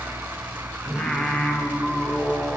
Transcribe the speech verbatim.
(no speech)